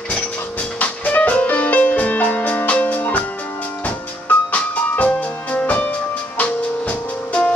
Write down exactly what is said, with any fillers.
(no speech)